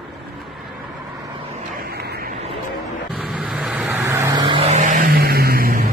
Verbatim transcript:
(no speech)